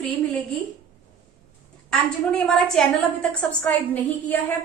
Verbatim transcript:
Free मिलेगी। And जिन्होंने हमारा चैनल अभी तक सब्सक्राइब नहीं किया है